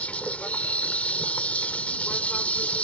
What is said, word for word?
(no speech)